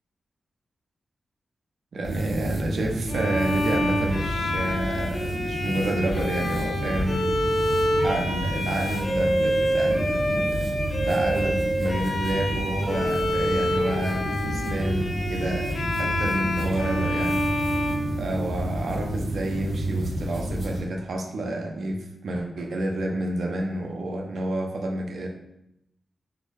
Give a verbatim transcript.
يعني انا شايف آه، ان دي عامه مش آه، مش مجرد رابر، يعني هو فاهم عن اتعلم ده اتعلم تعلم في مجال الراب، وهو يعني هو بيزنس مان كده اكتر من ان هو رابر يعني. فهو عرف ازاي يمشي وسط العاصفة اللي كانت حاصلة يعني في مجال الراب من زمان، وهو ان هو فضل مجال